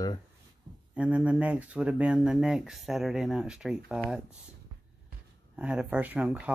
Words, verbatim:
And then the next would have been the next Saturday night street fights. I had a first round call.